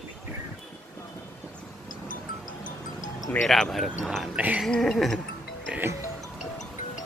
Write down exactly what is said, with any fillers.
मेरा भारत महान